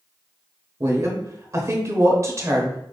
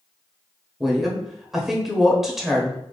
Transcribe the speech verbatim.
Will you? I think you ought to turn.